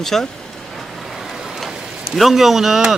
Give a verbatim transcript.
이런 경우는